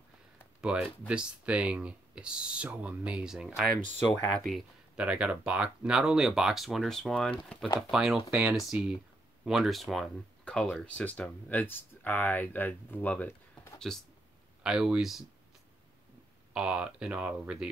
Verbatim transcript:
But this thing is so amazing. I am so happy that I got a box, not only a boxed WonderSwan, but the Final Fantasy WonderSwan color system. It's I I love it. Just I always awe in awe over the